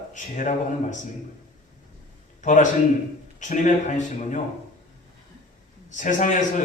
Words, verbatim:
죄라고 하는 말씀인 거예요. 부활하신 주님의 관심은요, 세상에서